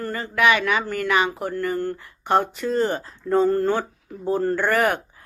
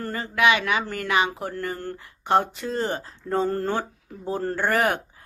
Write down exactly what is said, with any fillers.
นึกได้นะมีนางคนหนึ่งเขาชื่อนงนุชบุญเลิก